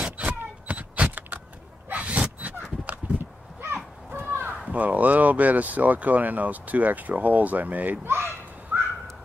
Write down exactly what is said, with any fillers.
Put a little bit of silicone in those two extra holes I made.